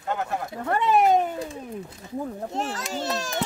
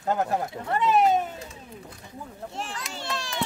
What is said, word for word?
Sama-sama. Hore! Mun, mun.